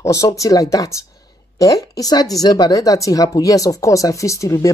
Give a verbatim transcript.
or something like that. Eh? Inside December, then that thing happened. Yes, of course, I feel still remember.